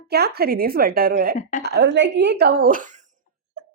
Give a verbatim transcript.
क्या खरीदी स्वेटर है? आई वाज लाइक ये कब हुआ?